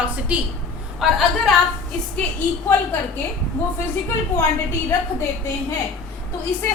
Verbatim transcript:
velocity, और अगर आप इसके इक्वल करके वो फिजिकल क्वांटिटी रख देते हैं तो इसे